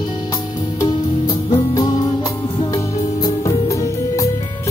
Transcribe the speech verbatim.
(no speech)